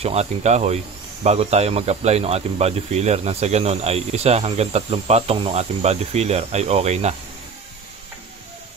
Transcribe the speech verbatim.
yung ating kahoy bago tayo mag-apply ng ating body filler, nang sa ganun ay isa hanggang tatlong patong ng ating body filler ay okay na.